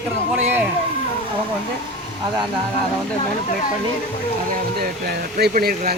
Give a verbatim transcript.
போலயே அவங்க வந்து அதை அந்த அதை வந்து மேனிபுலேட் பண்ணி அதை வந்து ட்ரை பண்ணியிருக்கிறாங்க.